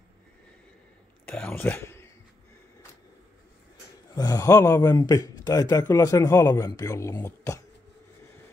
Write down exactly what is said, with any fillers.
Tää on se vähän halvempi. Taitaa kyllä sen halvempi ollut, mutta